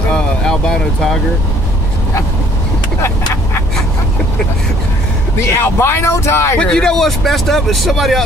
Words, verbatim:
uh, albino tiger. The albino tiger. But you know what's messed up is somebody out